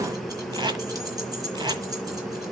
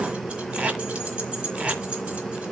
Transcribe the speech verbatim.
(no speech)